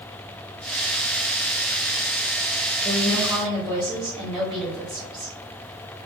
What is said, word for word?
There was no calling of voices and no beat of footsteps.